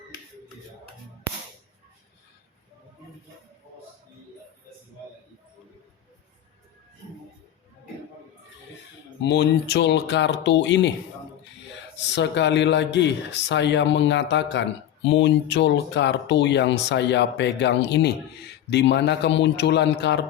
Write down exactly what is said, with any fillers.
Muncul kartu ini. Sekali lagi saya mengatakan, muncul kartu yang saya pegang ini, di mana kemunculan kartu